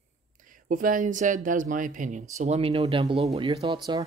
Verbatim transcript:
With that being said, that is my opinion. So let me know down below what your thoughts are.